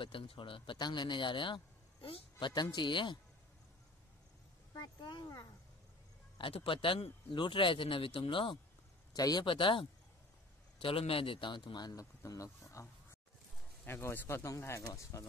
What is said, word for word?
पतंग छोड़ो, पतंग लेने जा रहे हो? पतंग चाहिए? पतंग? अरे तो पतंग लूट रहे थे ना अभी तुम लोग, चाहिए पतंग? चलो मैं देता हूँ तुम्हारे लोग, तुम लोग को। एगो इसको दूंगा, एगो इसको दूंगा।